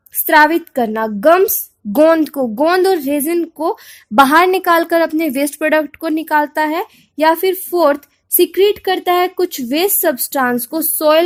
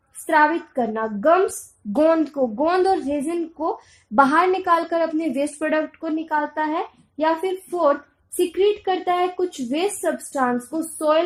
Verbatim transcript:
स्त्रावित करना, गम्स गोंद को, गोंद और रेजिन को बाहर निकालकर अपने वेस्ट प्रोडक्ट को निकालता है। या फिर फोर्थ, सिक्रीट करता है कुछ वेस्ट सब्सटेंस को सॉइल